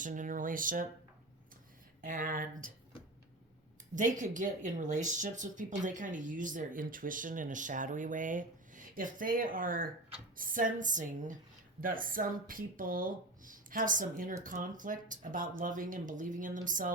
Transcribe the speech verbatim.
in a relationship, and they could get in relationships with people, they kind of use their intuition in a shadowy way. If they are sensing that some people have some inner conflict about loving and believing in themselves,